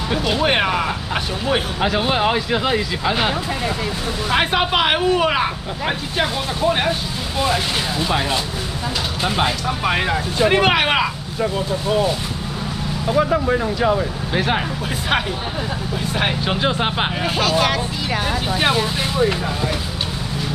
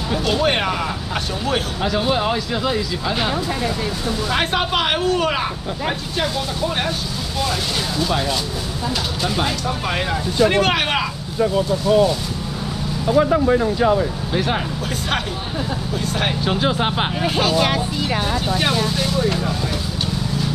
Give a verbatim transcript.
无尾啊，阿上尾，阿上尾，哦，小说伊是盘啊，开三百有无啦？还一只五十块俩，是几波来起啊？五百哦，三百，三百来，你要来吧？一只五十块，啊，我当买两只喂，袂使，袂使，袂使，上少三百，三百，一只五块尾啦。